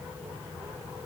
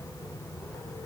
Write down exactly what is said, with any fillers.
(no speech)